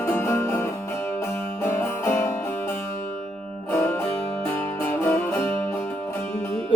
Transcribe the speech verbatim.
(no speech)